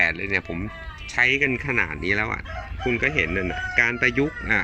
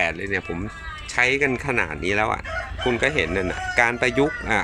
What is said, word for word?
ดเลยเนี่ยผมใช้กันขนาดนี้แล้วอ่ะคุณก็เห็นนั่นนะการประยุกต์อ่ะ